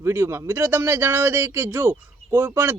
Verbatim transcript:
વિડીયોમાં. મિત્રો તમને જણાવી દઈએ કે જો કોઈ પણ